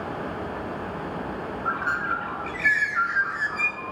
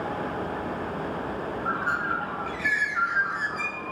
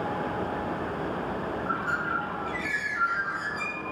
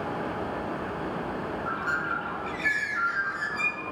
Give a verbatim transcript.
(no speech)